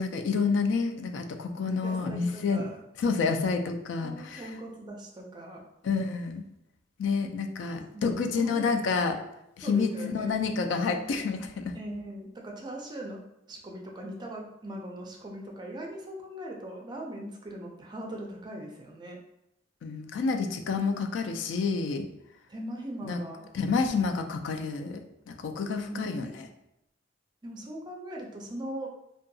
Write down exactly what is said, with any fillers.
なんかいろんなね、なんかあとここの野菜室、店、そうそう、野菜とか、豚骨だしとか。うん。ね、なんか独自のなんか秘そうですよね。密の何かが入ってるみたいな。えー、だからチャーシューの仕込みとか煮卵の仕込みとか、意外にそう考えるとラーメン作るのってハードル高いですよね。うん、かなり時間もかかるし、手間暇なんかが。手間暇がかかる、なんか奥が深いよね。でもそう考えると、その